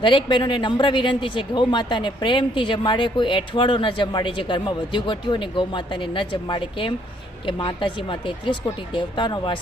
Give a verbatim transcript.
દરેક બહેનોને નમ્ર વિનંતી છે ગૌ માતાને પ્રેમથી જમાડે, કોઈ એઠવાડો ન જમાડે. જે ઘરમાં વધ્યું ઘટ્યું હોય ને ગૌ માતાને ન જમાડે. કેમ કે માતાજીમાં તેત્રીસ કોટી દેવતાનો વાસ